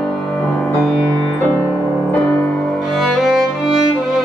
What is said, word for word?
(no speech)